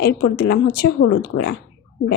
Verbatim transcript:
এরপর দিলাম হচ্ছে হলুদ গুঁড়া।